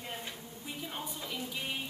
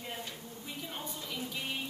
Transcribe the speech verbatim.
And we can also engage